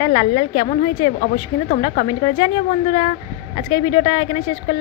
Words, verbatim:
লাল লাল কেমন হয়েছে অবশ্যই কিন্তু তোমরা কমেন্ট করে জানিও বন্ধুরা। আজকের ভিডিওটা এখানে শেষ করলাম।